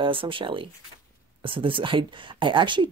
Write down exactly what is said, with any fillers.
uh, some Shelly. So this, I, I actually